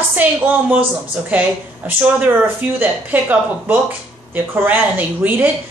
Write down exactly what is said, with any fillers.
not saying all Muslims, okay? I'm sure there are a few that pick up a book, the Quran, and they read it,